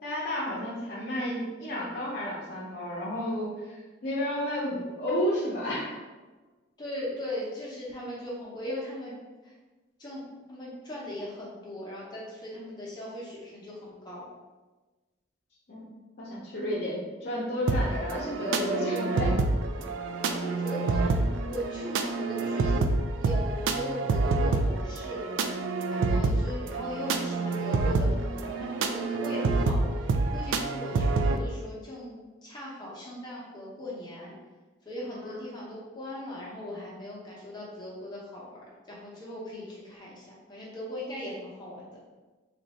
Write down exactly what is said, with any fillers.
加拿大好像才卖一两刀还是两三刀，然后那边要卖五欧是吧？对对，就是他们就很贵，因为他们挣他们赚的也很多，然后但所以他们的消费水平就很高。嗯，好想去瑞典赚多赚点，然后去德国去买。对，我去我去也没有德国同事，然后就然后又不喜欢德国的人，他们觉得德国也很好。尤其是我去的时候，正恰好圣诞和过年，所以很多地方都关了，然后我还没有感受到德国的好玩儿，然后之后可以去看一下，我感觉德国应该也很好玩的。